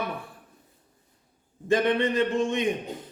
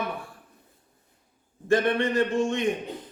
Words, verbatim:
де би ми не були,